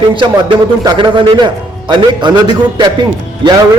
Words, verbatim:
च्या माध्यमातून टाकण्यात आलेल्या अनेक अनधिकृत टॅपिंग यावेळी